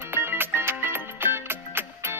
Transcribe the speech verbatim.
(no speech)